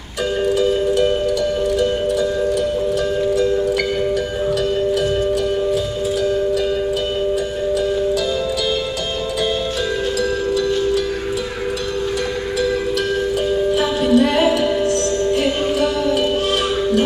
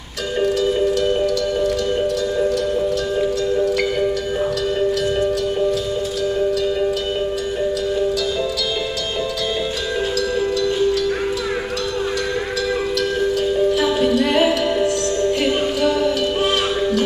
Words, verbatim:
Happiness, it